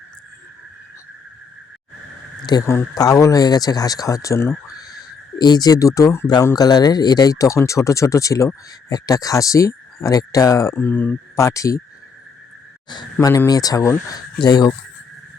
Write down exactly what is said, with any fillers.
দেখুন পাগল হয়ে গেছে ঘাস খাওয়ার জন্য। এই যে দুটো ব্রাউন কালারের, এরাই তখন ছোট ছোট ছিল, একটা খাসি আর একটা পাঠি মানে মেয়ে ছাগল। যাই হোক,